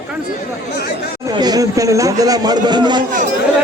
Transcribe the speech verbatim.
ಮಾಡಬಾರ್ದು.